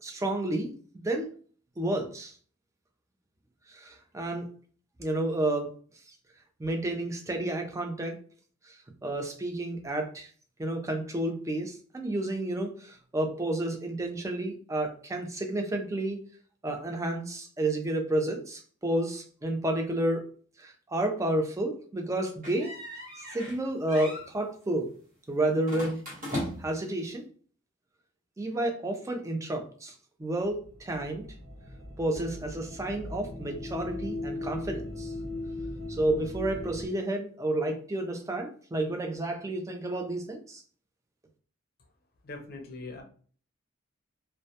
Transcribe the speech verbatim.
strongly than words. And you know uh, maintaining steady eye contact, uh, speaking at you know controlled pace, and using you know uh, pauses intentionally uh, can significantly uh, enhance executive presence. Pause in particular are powerful because they signal uh, thoughtful rather than hesitation. E Y often interrupts well timed pauses as a sign of maturity and confidence. So before I proceed ahead, I would like to understand like what exactly you think about these things. Definitely, yeah.